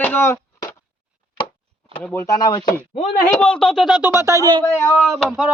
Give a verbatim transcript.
બોલતા ના પછી હું નહીં બોલતો તો તું બતાવી દે. આવો બમ્ફર